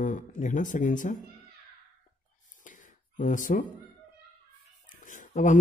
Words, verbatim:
देखना सेकेंड सा। सो अब हम